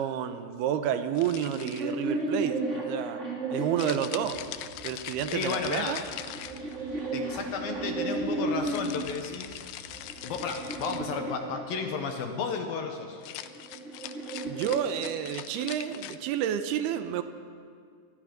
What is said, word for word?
con Boca Juniors y River Plate. O sea, es uno de los dos. Pero Estudiantes sí, de bueno, La Plata. Exactamente, tenés un poco razón en lo que decís. Vos, para, vamos a empezar, adquiero información. ¿Vos de qué jugador sos? Yo, eh, de Chile, de Chile, de Chile, me